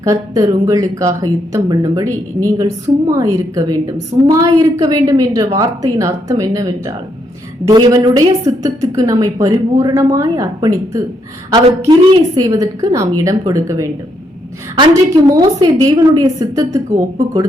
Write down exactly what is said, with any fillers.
கர்த்தர் உங்களுக்காக யுத்தம் பண்ணும்படி நீங்கள் சும்மா இருக்க வேண்டும். சும்மா இருக்க வேண்டும் என்ற வார்த்தையின் அர்த்தம் என்னவென்றால், தேவனுடைய சித்தத்துக்கு நம்மை பரிபூரணமாய் அர்ப்பணித்து அவர் கிரியை செய்வதற்கு நாம் இடம் கொடுக்க வேண்டும். அன்றைக்கு மோசே தேவனுடைய சித்தத்துக்கு ஒப்பு கொடுத்து